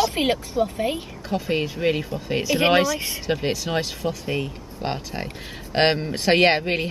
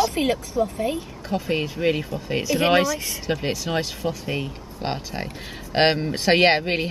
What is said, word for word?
Coffee looks frothy. Coffee is really frothy. It's is a nice, it nice? It's lovely. It's a nice frothy latte. Um, so yeah, really